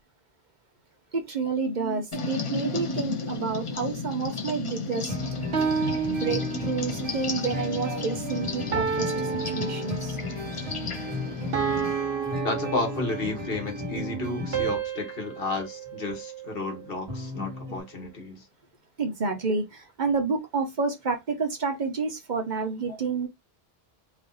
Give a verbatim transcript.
It really does. It made me think about how some of my biggest breakthroughs came when I was facing the toughest situations. That's a powerful reframe. It's easy to see obstacle as just roadblocks, not opportunities. Exactly. And the book offers practical strategies for navigating